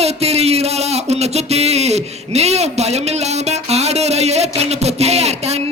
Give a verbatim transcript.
திரியிறாளா உன்னை சுத்தி நீயும் பயம் இல்லாம ஆடுறையே கண்ணு பொத்தி